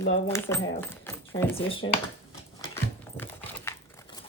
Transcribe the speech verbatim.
loved ones that have transitioned.